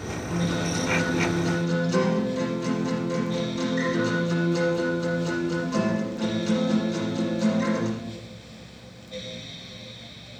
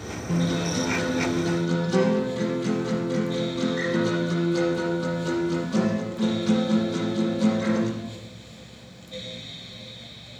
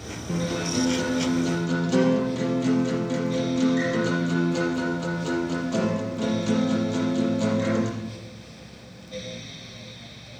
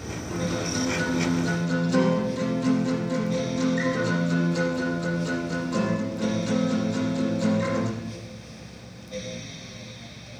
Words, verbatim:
(no speech)